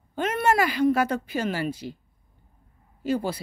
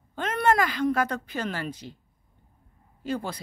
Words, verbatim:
얼마나 한가득 피었는지 이거 보세요.